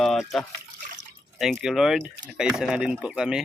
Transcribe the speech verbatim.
At uh, thank you Lord. Nakaisa na din po kami.